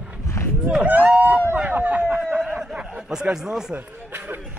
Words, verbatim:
Поскользнулся?